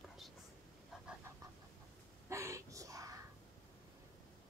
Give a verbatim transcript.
Precious. Yeah.